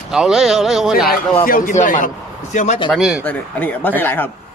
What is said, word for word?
เอาเลยเอาเลยหัวหน้าแต่ว่าผมเชื่อมันเชื่อมาจากอันนี้อันนี้มาจากไหนครับ